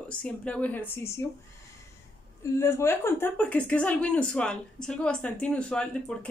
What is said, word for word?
Siempre hago ejercicio. Les voy a contar porque es que es algo inusual, es algo bastante inusual de por qué